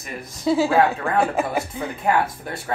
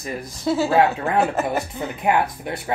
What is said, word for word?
is wrapped around a post for the cats for their scratch.